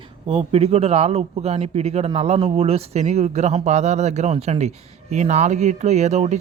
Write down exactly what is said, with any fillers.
ఓ పిడికెడు రాళ్ళ ఉప్పు కానీ పిడికెడు నల్ల నువ్వులు శని విగ్రహం పాదాల దగ్గర ఉంచండి. ఈ నాలుగిట్లో ఏదో ఒకటి